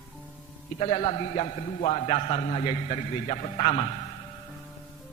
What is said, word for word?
Kita lihat lagi yang kedua dasarnya yaitu dari gereja pertama.